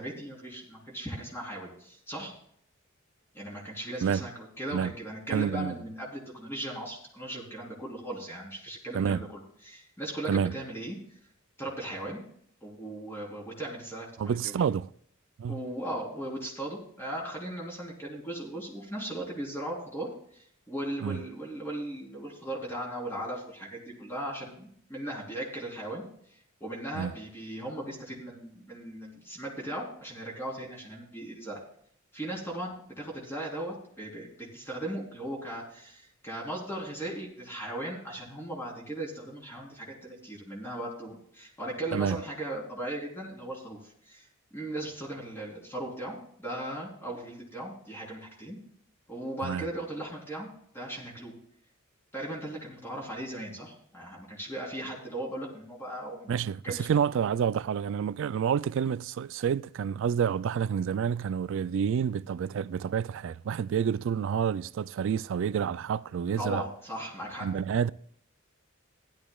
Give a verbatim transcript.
دلوقتي مفيش، ما كانش في حاجه اسمها حيوي، صح؟ يعني ما كانش في ناس تمام مثلا كده وكان تمام كده. هنتكلم بقى كان من من قبل التكنولوجيا، من عصر التكنولوجيا والكلام ده كله خالص، يعني مش فيش الكلام الكلام ده تمام كله. الناس كلها كانت تمام بتعمل ايه؟ تربي الحيوان و- و- وتعمل السلاحف طبعا زي ما وبتصطادوا. اه واه و- وتصطادوا. آه، خلينا مثلا نتكلم جزء جزء، وفي نفس الوقت بيزرعوا الخضار وال مم. وال وال وال والخضار بتاعنا والعلف والحاجات دي كلها، عشان منها بياكل الحيوان، ومنها مم. بي بي هم بيستفيد من من السماد بتاعه عشان يرجعه تاني عشان يعمل بيه الزرع. في ناس طبعا بتاخد الزرع دوت ب- ب- بتستخدمه هو ك كمصدر غذائي للحيوان، عشان هم بعد كده يستخدموا الحيوان دي في حاجات تانية كتير منها برضه. لو هنتكلم مثلا تمام حاجة طبيعية جدا اللي هو الخروف، الناس بتستخدم ال- ال- الفرو بتاعه ده او الجلد بتاعه، دي حاجه من حاجتين. وبعد كده تمام بياخدوا اللحم بتاعه ده عشان ياكلوه. تقريبا ده اللي كان متعارف عليه زمان، صح؟ ما ما كانش بقى في حد اللي هو بيقول لك ان هو بقى ماشي. ما بس في كانش. نقطة عايز أوضحها لك. أنا لما لما قلت كلمة ص- صيد كان قصدي أوضح لك إن زمان كانوا رياضيين بطبيعة بطبيعة الحال. واحد بيجري طول النهار يصطاد فريسة ويجري على الحقل ويزرع. اه صح، معاك كان حق. بني آدم